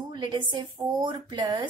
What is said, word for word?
let us say four plus